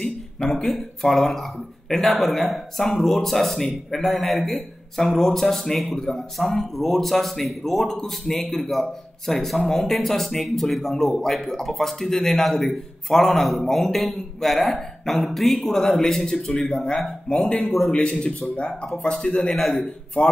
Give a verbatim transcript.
நமக்கு follow on ஆகுது. ரெண்டா பாருங்க some roads are snake. ரெண்டா என்ன இருக்கு some roads are snake கொடுத்துறாங்க. some roads are snake. ரோடுக்கு snake இருக்கா? Sorry some mountains are snake னு சொல்லிருக்காங்களோ வாய்ப்பு. அப்ப ஃபர்ஸ்ட் இது என்ன ஆகுது ஃபாலோ ஆன் ஆகுது. மவுண்டன் வேற நமக்கு ட்ரீ கூட தான் ரிலேஷன்ஷிப் சொல்லிருக்காங்க, மவுண்டன் கூட ரிலேஷன்ஷிப் சொல்லல. அப்ப ஃபர்ஸ்ட் இது என்ன ஆகுது